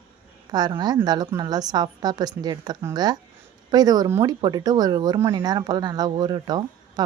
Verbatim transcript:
பாருங்கள், இந்த அளவுக்கு நல்லா சாஃப்டாக பிசைஞ்சு எடுத்துக்கோங்க. இப்போ இதை ஒரு மூடி போட்டுட்டு ஒரு ஒரு மணி நேரம் போல் நல்லா ஊறட்டும்.